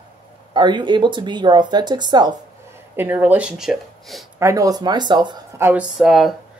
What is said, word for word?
Are you able to be your authentic self in your relationship? I know with myself, I was uh,